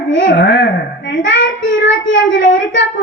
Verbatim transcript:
ரெண்டாயிரத்தி இருபத்தி அஞ்சுல இருக்க